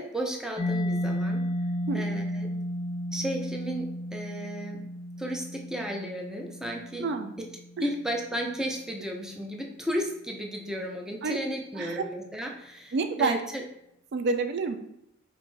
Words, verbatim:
Boş kaldığım bir zaman, Hı hı. eee, şehrimin, eee, turistik yerlerini sanki Ha. ilk ilk baştan keşfediyormuşum gibi, turist gibi gidiyorum o gün. Ay, Trene biniyorum mesela. niye Eee, tır denebilir mi?